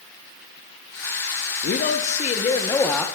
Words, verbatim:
We don't see it here, Noah.